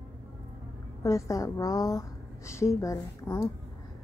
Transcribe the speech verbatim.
What is that? Raw shea butter. Huh?